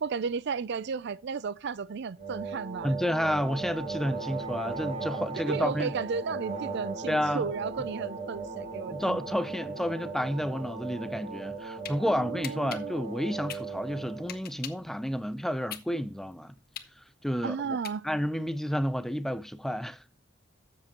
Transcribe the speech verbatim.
我感觉你现在应该就还那个时候看的时候肯定很震撼吧？很震撼啊！我现在都记得很清楚啊，这这画这个照片，我可以感觉到你记得很清楚，啊、然后你很分享给我。照照片照片就打印在我脑子里的感觉。不过啊，我跟你说啊，就唯一想吐槽就是东京晴空塔那个门票有点贵，你知道吗？就是按人民币计算的话得一百五十块。